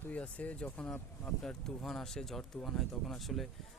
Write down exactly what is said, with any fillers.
আসে যখন আপনার তুফান আসে, ঝড় তুফান হয়, তখন আসলে